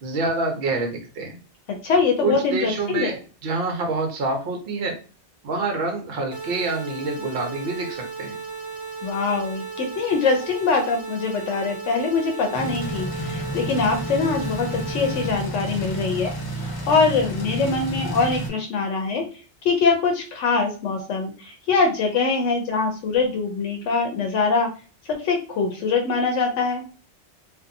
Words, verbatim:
ज़्यादा गहरे दिखते हैं। अच्छा, ये तो कुछ बहुत देशों इंटरेस्टिंग है। में जहाँ हवा बहुत साफ होती है, वहाँ रंग हल्के या नीले गुलाबी भी दिख सकते हैं। वाह! कितनी इंटरेस्टिंग बात आप मुझे बता रहे हैं, पहले मुझे पता नहीं थी। लेकिन आपसे ना आज बहुत अच्छी-अच्छी जानकारी मिल रही है और मेरे मन में और एक प्रश्न आ रहा है कि क्या कुछ खास मौसम या जगह है जहाँ सूरज डूबने का नज़ारा सबसे खूबसूरत माना जाता है?